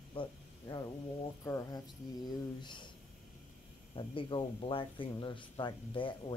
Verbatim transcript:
But, you know, Walker has to use a big old black thing that looks like that way.